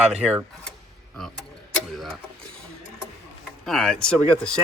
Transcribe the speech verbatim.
have it here. Oh, look at that. All right, so we got the